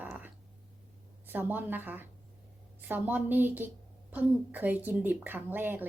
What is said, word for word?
แซลมอนนะคะแซลมอนนี่กิ๊กเพิ่งเคยกินดิบครั้งแรกเลย